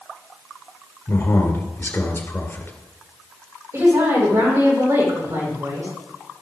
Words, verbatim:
Muhammad is God's prophet. It is I, the brownie of the lake, replied the voice.